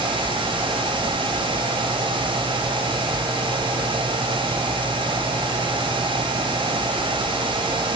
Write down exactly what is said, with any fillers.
(no speech)